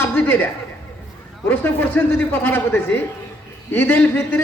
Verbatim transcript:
প্রশ্ন করছেন যদি কথাটা বলতেছি ঈদ উল ফিতর